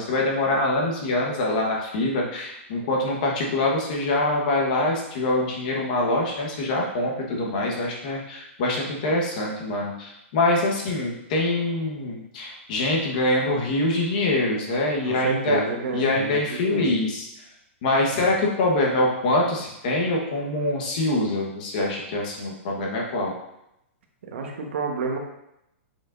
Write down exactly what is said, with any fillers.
Você vai demorar anos e anos lá na fila, enquanto no particular você já vai lá, se tiver o dinheiro, uma loja, né, você já compra e tudo mais. Eu acho que é bastante interessante, mano. Mas assim, tem gente ganhando rios de dinheiros, né? E Com ainda, certeza, e ganha ainda é muito dinheiro. infeliz. Mas será que o problema é o quanto se tem ou como se usa? Você acha que assim, o problema é qual? Eu acho que o problema